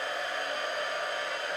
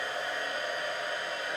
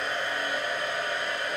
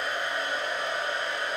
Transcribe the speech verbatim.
(no speech)